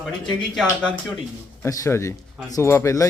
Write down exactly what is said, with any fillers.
ਬੜੀ ਚੰਗੀ ਚਾਰ ਦੰਦ ਝੋਟੀ ਜੀ। ਅੱਛਾ ਜੀ, ਸੂਆ ਪਹਿਲਾ